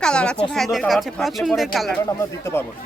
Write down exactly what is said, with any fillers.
Colour আছে ভাইদের কাছে, পছন্দের কালার আমরা দিতে পারবো।